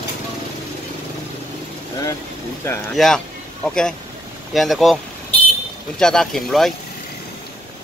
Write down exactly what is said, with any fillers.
À, uncha hả? Yeah, ok. Yan ta ko. Uncha ta kim rồi.